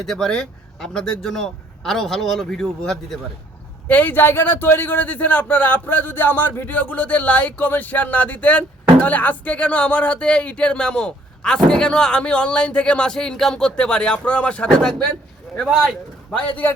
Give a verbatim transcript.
দিতে পারে, আপনাদের জন্য আরো ভালো ভালো ভিডিও উপহার দিতে পারে। এই জায়গাটা তৈরি করে দিয়েছেন আপনারা। আপনারা যদি আমার ভিডিওগুলোতে লাইক কমেন্ট শেয়ার না দিতেন তাহলে আজকে কেন আমার হাতে ইটের মেমো, আজকে কেন আমি অনলাইন থেকে মাসে ইনকাম করতে পারি? আপনারা আমার সাথে থাকবেন। এ ভাই ভাই এদিকে